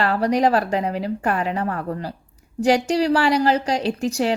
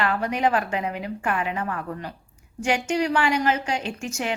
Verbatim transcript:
താപനില വർധനവിനും കാരണമാകുന്നു. ജെറ്റ് വിമാനങ്ങൾക്ക് എത്തിച്ചേരാൻ